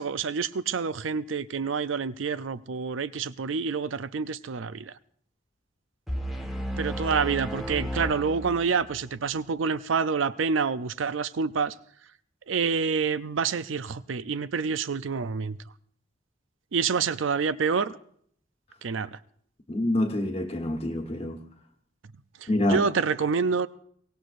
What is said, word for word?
O sea, yo he escuchado gente que no ha ido al entierro por X o por Y y luego te arrepientes toda la vida. Pero toda la vida, porque claro, luego cuando ya pues se te pasa un poco el enfado, la pena o buscar las culpas, eh, vas a decir, jope, y me he perdido su último momento. Y eso va a ser todavía peor que nada. No te diré que no, tío, pero... Mira, Yo te recomiendo